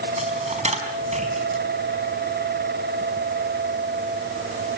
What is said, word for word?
(no speech)